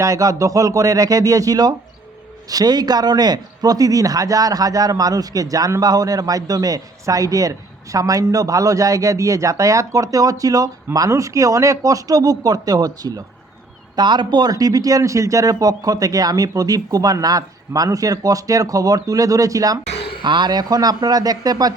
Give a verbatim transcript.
জায়গা দখল করে রেখে দিয়েছিল। সেই কারণে প্রতিদিন হাজার হাজার মানুষকে যানবাহনের মাধ্যমে সাইডের সামান্য ভালো জায়গা দিয়ে যাতায়াত করতে হচ্ছিল, মানুষকে অনেক কষ্ট ভোগ করতে হচ্ছিল। তারপর টিবিটিয়ান শিলচরের পক্ষ থেকে আমি প্রদীপ কুমার নাথ মানুষের কষ্টের খবর তুলে ধরেছিলাম। আর এখন আপনারা দেখতে পাচ্ছেন